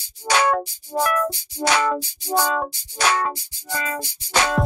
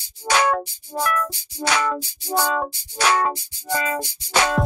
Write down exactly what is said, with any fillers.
(no speech)